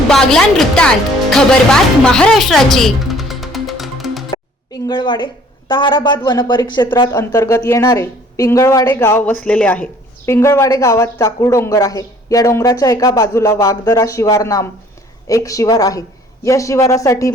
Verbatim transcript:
बागलाण वृत्तांत, खबरबात महाराष्ट्राची। पिंगळवाडे ताहाराबाद वनपरिक्षेत्रात अंतर्गत येणारे पिंगळवाडे गाव वसलेले आहे। पिंगळवाडे गावात चाकूर डोंगर आहे। या डोंगराच्या एका बाजूला वाघदरा शिवार नाम एक शिवार आहे। या शिवारासाठी